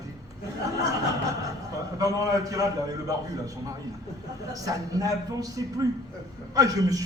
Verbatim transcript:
Pendant la tirade avec le barbu, là, son mari, là, ça n'avançait plus. Ah, je me suis